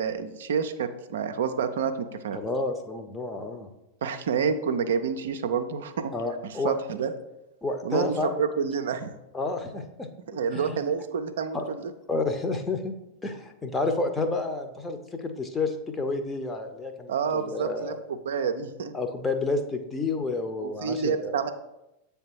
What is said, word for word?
الشيش كانت ما- خلاص بقى اتمنعت من الكافيهات. خلاص ده ممنوع اه. فاحنا ايه كنا جايبين شيشه برضو على اه السطح و... ده، وقتها ونشرب كلنا. اه اللي هو كان عايش كل همه كله. انت عارف وقتها بقى انتشرت فكره الشاشه التيك اواي دي، يعني اللي هي كانت اه بالظبط، اللي هي ال- الكوبايه دي. اه كوبايه بلاستيك دي و- وفي اللي وعشان هي بتتعمل